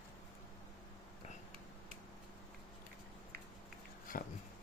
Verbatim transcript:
ครับ